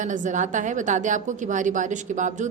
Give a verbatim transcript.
नजर आता है। बता दें आपको कि भारी बारिश के बावजूद